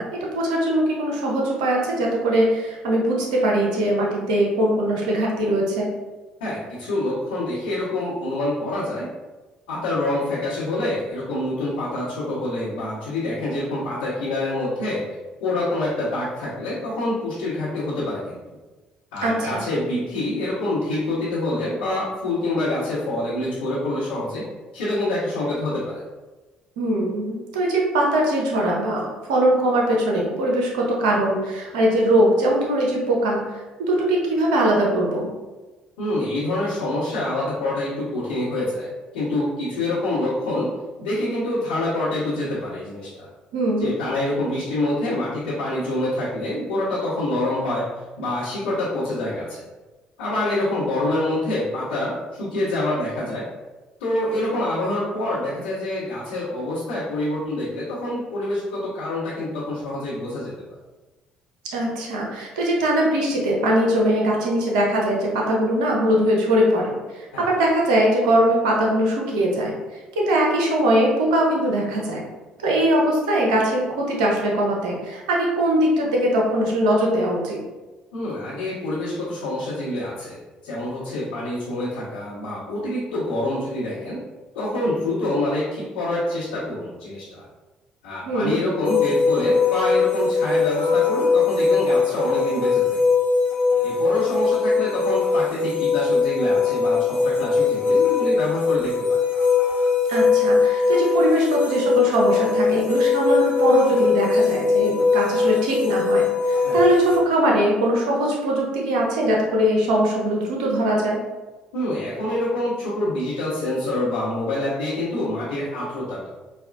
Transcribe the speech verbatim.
এটা বোঝার জন্য কি কোনো সহজ উপায় আছে যাতে করে আমি বুঝতে পারি যে মাটিতে কোন, কোন আসলে ঘাটতি রয়েছে? হ্যাঁ, কিছু লক্ষণ দেখে এরকম অনুমান করা যায়। পাতার রং ফ্যাকাশে হলে, এরকম নতুন পাতা ছোট হলে বা যদি দেখেন যে এরকম পাতার কিনারের মধ্যে পোড়া কোনো একটা দাগ থাকলে তখন পুষ্টির ঘাটতি হতে পারে কিন্তু। আর আচ্ছা, গাছের বৃদ্ধি এরকম ধীর গতিতে হলে বা ফুল কিংবা গাছের ফল এগুলি ঝরে পড়লে সহজে, সেটা কিন্তু একটা সংকেত হতে পারে। হুম। তো এই যে পাতার যে ঝরা বা ফলন কমার পেছনে পরিবেশগত কারণ আর এই যে রোগ যেমন ধরুন এই যে পোকা দুটোকে কিভাবে আলাদা করব? হুম, এই ধরনের সমস্যা আলাদা করাটা একটু কঠিনই হয়ে যায়। কিন্তু কিছু এরকম লক্ষণ দেখে কিন্তু ধারণা করাটা একটু যেতে পারে এই জিনিসটা। হুম, যে টানা এরকম বৃষ্টির মধ্যে মাটিতে পানি জমে থাকলে গোড়াটা তখন নরম হয় বা শিকড়টা পচে যায় গাছে। আবার এরকম গরমের মধ্যে পাতা শুকিয়ে যাওয়া দেখা যায়। তো এরকম আবহাওয়ার পর দেখা যায় যে গাছের অবস্থায় পরিবর্তন দেখলে তখন পরিবেশগত কারণটা কিন্তু তখন সহজেই বোঝা যেতে পারে। আচ্ছা। তো এই যে টানা বৃষ্টিতে পানি জমে গাছের নিচে দেখা যায় যে পাতাগুলো না হলুদ হয়ে ঝরে পড়ে। হ্যাঁ। আবার দেখা যায় যে গরমে পাতাগুলো শুকিয়ে যায়। কিন্তু একই সময়ে পোকাও কিন্তু দেখা যায়। তো এই অবস্থায় গাছের ক্ষতিটা আসলে কমাতে আগে কোন দিকটার দিকে তখন আসলে নজর দেওয়া উচিত? হুম, আগে পরিবেশগত সমস্যা যেগুলি আছে, যেমন হচ্ছে পানি জমে থাকা বা অতিরিক্ত গরম যদি দেখেন, তখন দ্রুত মানে ঠিক করার চেষ্টা করুন জিনিসটা। আহ, হুম। পানি এরকম বের করে বা এরকম ছায়ের ব্যবস্থা করুন, তখন দেখবেন গাছটা অনেকদিন বেঁচে থাকে। এরপরেও সমস্যা থাকলে তখন প্রাকৃতিক কীটনাশক যেগুলো আছে বা ছত্রাকনাশক যেগুলি এগুলি ব্যবহার করে দেখতে পারেন। আচ্ছা। তো এই যে পরিবেশগত যে সকল সমস্যা থাকে এগুলো সামলানোর পরও যদি দেখা যায় যে কাজ আসলে ঠিক না হয়, হ্যাঁ। তাহলে ছোট খামারে কোনো সহজ প্রযুক্তি কি আছে যাতে করে এই সমস্যাগুলো দ্রুত ধরা যায়? হুম, এখন এরকম ছোট ডিজিটাল সেন্সর বা মোবাইল অ্যাপ দিয়ে কিন্তু মাটির আর্দ্রতাটা